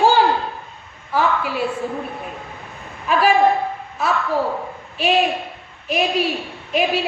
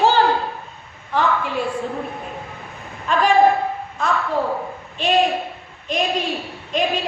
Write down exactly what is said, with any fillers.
कौन आपके लिए ज़रूरी है। अगर आपको ए ए बी ए बी